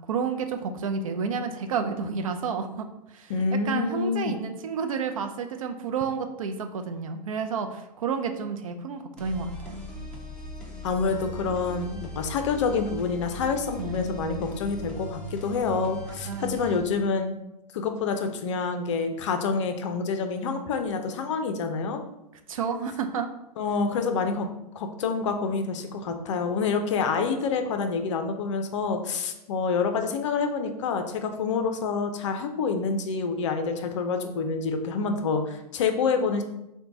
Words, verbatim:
고런 게 좀 걱정이 돼요. 왜냐하면 제가 외동이라서 약간 형제 음. 있는 친구들을 봤을 때 좀 부러운 것도 있었거든요. 그래서 고런 게 좀 제일 큰 걱정인 것 같아요. 아무래도 그런 뭔가 사교적인 부분이나 사회성 부분에서 많이 걱정이 될 것 같기도 해요. 맞아요. 하지만 요즘은 그것보다 더 중요한 게 가정의 경제적인 형편이나 또 상황이잖아요. 그쵸. 어 그래서 많이 걱 걱정과 고민이 되실 것 같아요. 오늘 이렇게 아이들에 관한 얘기 나눠 보면서 어 여러 가지 생각을 해 보니까 제가 부모로서 잘하고 있는지 우리 아이들 잘 돌봐 주고 있는지 이렇게 한 번 더 재고해 보는